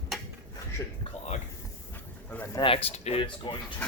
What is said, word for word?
shouldn't clog. And then next is going